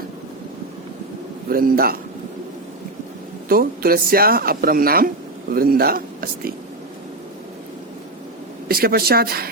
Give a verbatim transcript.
वृंदा। तो तुलस्याः अपरं नाम वृंदा अस्ति। इसके पश्चात